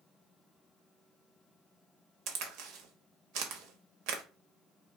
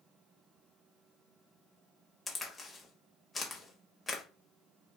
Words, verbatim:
(no speech)